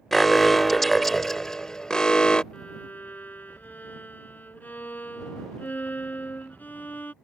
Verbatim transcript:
Area detected.